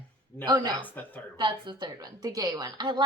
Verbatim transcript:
No, oh, no. That's the third one. That's the third one. The gay one. I like